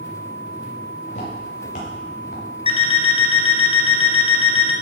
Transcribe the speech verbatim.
(no speech)